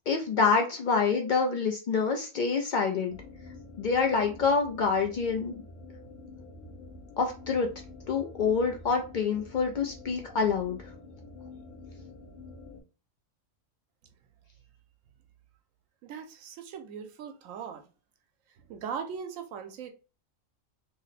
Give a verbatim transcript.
If that's why the listener stays silent, they are like a guardian of truth, too old or painful to speak aloud. That's such a beautiful thought. Guardians of unsaid